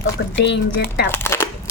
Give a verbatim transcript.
ఒక డేంజర్ తప్పు.